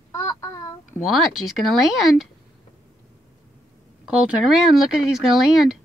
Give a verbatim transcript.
Uh-oh. What? She's going to land. Cole, turn around. Look at it. He's going to land.